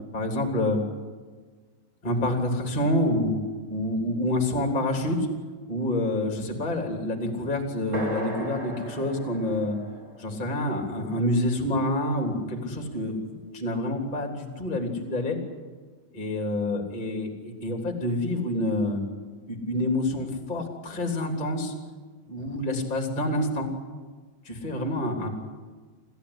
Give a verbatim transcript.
par exemple, heu, un parc d'attractions ou ou ou un saut en parachute ou, heu, je sais pas, la la découverte, heu, la découverte de quelque chose comme, heu, j'en sais rien, un un musée sous-marin ou quelque chose que tu n'as vraiment pas du tout l'habitude d'aller et heu et et en fait de vivre une, heu, u une émotion forte, très intense où l'espace d'un instant, tu fais vraiment un un